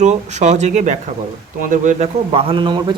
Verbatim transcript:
সহযোগে ব্যাখ্যা করো। তোমাদের বইয়ের দেখো বাহান্ন নম্বর পেজ